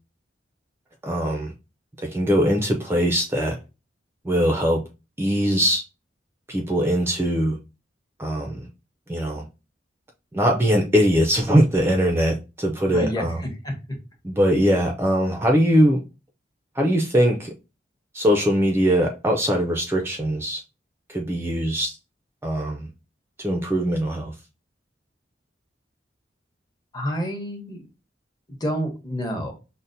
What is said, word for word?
um, that can go into place that will help ease people into, um, you know, not being idiots with the internet, to put Uh, it, yeah. um but yeah, um, how do you how do you think social media outside of restrictions could be used, um, to improve mental health? I don't know.